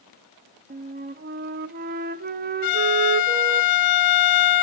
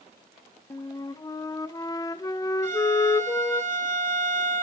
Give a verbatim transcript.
(no speech)